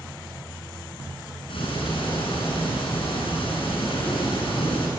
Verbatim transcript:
(no speech)